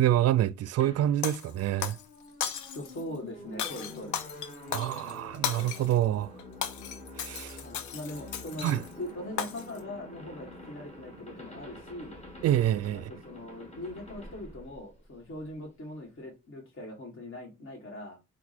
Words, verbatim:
でわかんないってそういう感じですかね。そう、そうですね。そうです、そうです。ああ、なるほど。まあでもその、はい。私の母がの方が聞き慣れてないってこともあるし、ええええ。その新潟の人々もその標準語っていうものに触れる機会が本当にないないから。